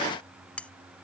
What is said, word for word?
(no speech)